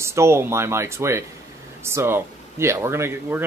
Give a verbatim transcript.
stole my Mike's wig. So yeah, we're gonna we're gonna